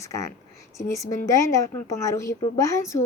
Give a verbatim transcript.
Jenis benda yang dapat mempengaruhi perubahan suhu